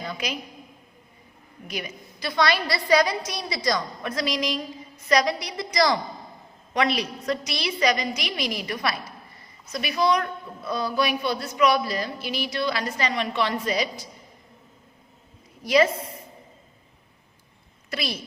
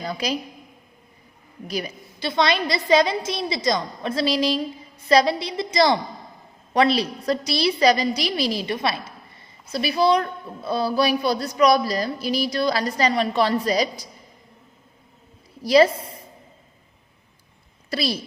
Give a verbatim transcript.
Okay? Given. To find the seventeenth term. What's the meaning? seventeenth term only. So T seventeen we need to find. So before uh, going for this problem, you need to understand one concept. S three